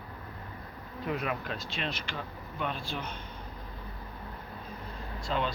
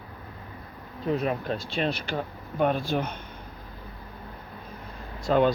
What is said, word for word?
Tu już ramka jest ciężka bardzo, cała